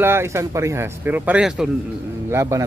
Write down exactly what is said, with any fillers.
Wala isang parehas, pero parehas to laban na